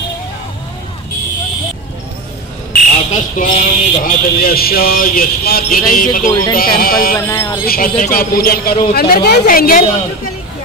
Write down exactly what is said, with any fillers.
ये golden temple बना है और भी पूजा का पूजन करो। अंदर कैसे जाएंगे?